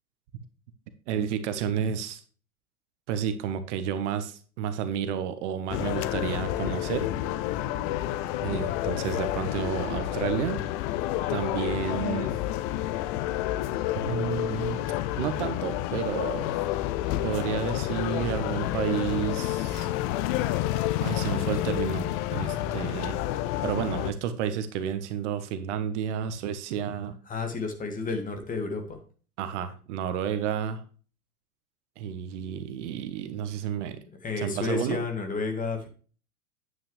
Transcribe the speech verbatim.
Edificaciones, pues sí, como que yo más, más admiro o más me gustaría conocer. Entonces, de pronto Australia. También, mm, no tanto, pero podría decir algún país que se me fue el término. Este, pero bueno, estos países que vienen siendo Finlandia, Suecia, Ah, sí, los países del norte de Europa. ajá, Noruega y no sé si me, ¿se Eh, me pasa Suecia, alguno? Noruega,